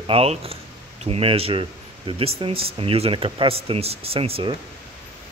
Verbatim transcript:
arc to measure the distance. I'm using a capacitance sensor